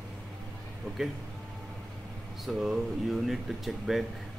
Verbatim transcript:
Okay, so you need to check back